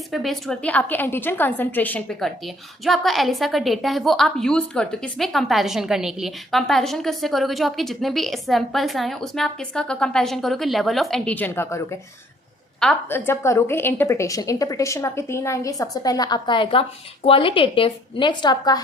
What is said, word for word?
इस पे बेस्ड करती है, आपके एंटीजन कंसंट्रेशन पे करती है। जो आपका एलिसा का डेटा है वो आप यूज करते हो किसमें, कंपैरिजन करने के लिए। कंपैरिजन किससे करोगे, जो आपके जितने भी सैंपल्स आए हैं उसमें आप किसका कंपैरिजन करोगे, लेवल ऑफ एंटीजन का करोगे। आप जब करोगे इंटरप्रिटेशन, इंटरप्रिटेशन में आपके तीन आएंगे। सबसे पहला आपका आएगा क्वालिटेटिव, नेक्स्ट आपका